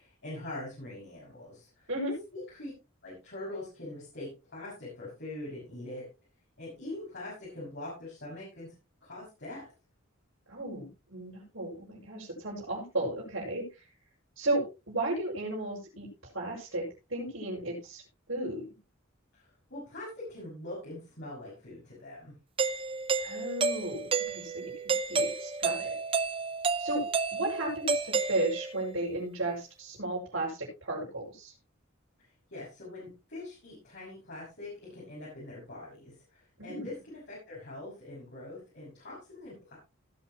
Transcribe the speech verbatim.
and harms marine animals. hmm Sea creatures like turtles can mistake plastic for food and eat it, and eating plastic can block their stomach and cause death. Oh, no. Oh my gosh, that sounds awful. Okay. So, why do animals eat plastic thinking it's food? Well, plastic can look and smell like food to them. Oh, okay, so they get confused. Got it. So, what happens to fish when they ingest small plastic particles? Yes, so when fish eat tiny plastic, it can end up in their bodies. And Mm, this can affect their health and growth, and toxins in pla-